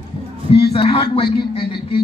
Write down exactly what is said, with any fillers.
He is a hardworking and dedicated